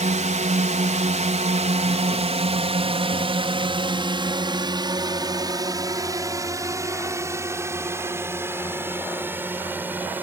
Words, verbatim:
(no speech)